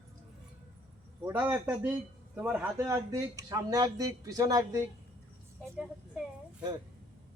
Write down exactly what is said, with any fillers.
ওটাও একটা দিক, তোমার হাতে এক দিক, সামনে এক দিক, পিছনে এক দিক। এটা হচ্ছে হ্যাঁ